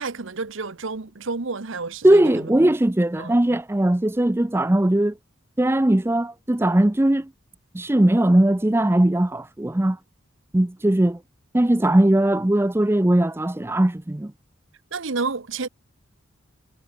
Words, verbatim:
菜可能就只有周周末才有时间给对，他们我也是觉得，但是哎呀，所所以就早上我就，虽然你说就早上就是是没有那个鸡蛋还比较好熟哈，嗯，就是，但是早上你说我要做这个，我也要早起来二十分钟。那你能前